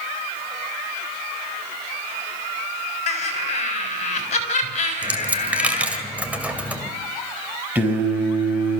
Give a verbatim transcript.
Do